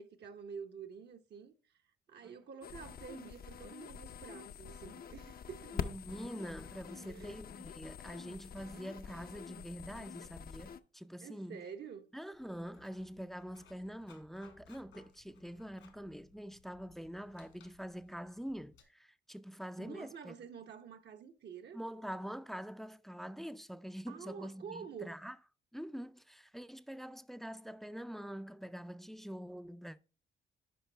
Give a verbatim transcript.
ficava meio durinho assim. Aí eu colocava, servia pra todo mundo os pratos, assim. Menina, pra você ter ideia, a gente fazia casa de verdade, sabia? Tipo É assim, sério? aham, a gente pegava umas pernamanga. Não, te- te- teve uma época mesmo, que a gente tava bem na vibe de fazer casinha. Tipo, fazer Nossa, mesmo. mas vocês montavam uma casa inteira? Montava uma casa para ficar lá dentro, só que a gente só Ah, conseguia como? entrar. Uhum. A gente pegava os pedaços da pena manca, pegava tijolo para